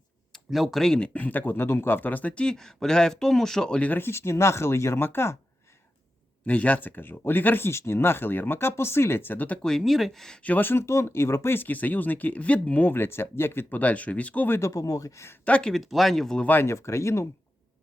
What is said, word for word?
для України. Так от, на думку автора статті, полягає в тому, що олігархічні нахили Єрмака, не я це кажу, олігархічні нахили Єрмака посиляться до такої міри, що Вашингтон і європейські союзники відмовляться як від подальшої військової допомоги, так і від планів вливання в країну